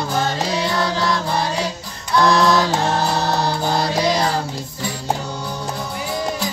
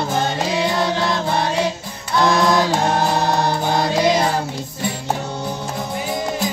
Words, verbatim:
Alabaré, alabaré, alabaré a mi Señor.